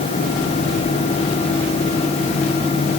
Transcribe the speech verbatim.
(no speech)